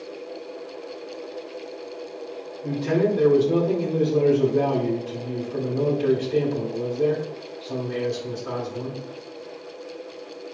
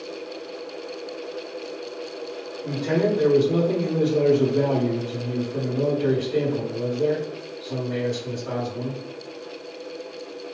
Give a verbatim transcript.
Lieutenant, there was nothing in those letters of value to you from a military standpoint, was there? Someone asked Miss Osborne.